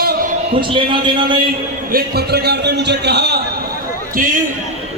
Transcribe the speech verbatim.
कुछ लेना देना नहीं। एक पत्रकार ने मुझे कहा कि